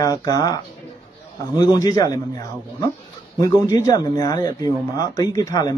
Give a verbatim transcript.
ကငွေကုန်ကြေးကြလည်းမများဘူးပေါ့နော်ငွေကုန်ကြေးကြမများတဲ့အပြင်မှာကကြီးကထလည်း